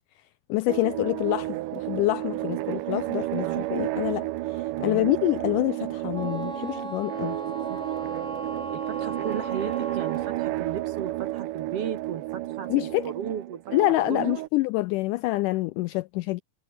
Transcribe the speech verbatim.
مثلا في ناس تقول لك الاحمر، بحب الاحمر، في ناس تقول لك الاخضر، في ناس مش عارفه ايه. انا لا، انا بميل للالوان الفاتحه عموما، ما بحبش الغوامق قوي. الفاتحة في كل حياتك، يعني الفاتحة في اللبس والفاتحة في البيت والفاتحة في مش فاتح، الخروج لا والفاتحة في لا لا، مش كله. كله برضو. يعني مثلا أنا مش هت- مش هجيب